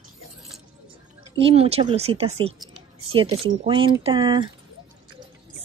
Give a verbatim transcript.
Y mucha blusita así, siete cincuenta,